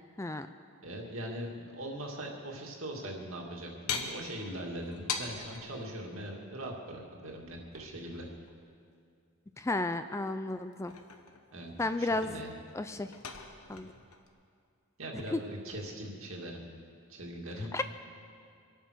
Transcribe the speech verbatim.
Ha. Eee, yani olmasa ofiste olsaydım ne yapacaktım? O şekilde hallederim. Ben şu an çalışıyorum. Beni rahat bırakın derim net bir şekilde. He, anladım. Evet, Sen bu şekilde biraz yani. o şey. Anladım. Ya biraz böyle keskin şeylerim, çizgilerim.